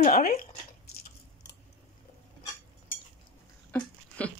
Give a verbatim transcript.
哪里？